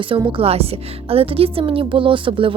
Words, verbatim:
у сьомому класі, але тоді це мені було особливо